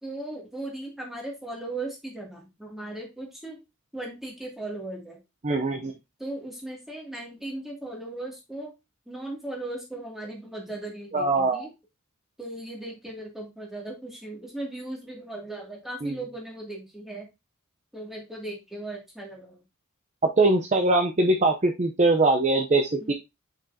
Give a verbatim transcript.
तो वो रील हमारे फॉलोअर्स की जगह हमारे कुछ ट्वेंटी के फॉलोअर्स है, तो उसमें से नाइनटीन के फॉलोअर्स को नॉन फॉलोअर्स को हमारी बहुत ज्यादा रील देखी थी। तो ये देख के मेरे को बहुत ज्यादा खुशी हुई, उसमें व्यूज भी बहुत ज्यादा, काफी लोगों ने वो देखी है, तो मेरे को देख के वो अच्छा लगा। अब तो इंस्टाग्राम के भी काफी फीचर्स आ गए हैं, जैसे कि